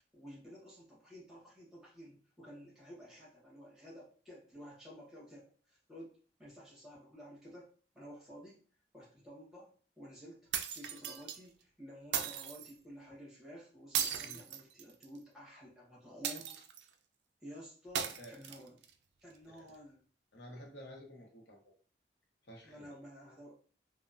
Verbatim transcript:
والبنات اصلا طابخين طابخين طابخين وكان كان هيبقى غدا بقى اللي هو غدا بجد اللي هو هتشمر كده وتاكل. ما ينفعش صاحبي كله اعمل كده وانا واقف فاضي. رحت مطبق ونزلت جبت طلباتي الليمون طلباتي كل حاجه الفراخ وزيت عملت يا دود احلى مضغوط يا اسطى. كان نار كان نار. انا بحب عايز اكون مضغوط على طول. انا ما انا